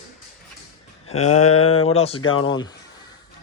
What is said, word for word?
Uh, what else is going on?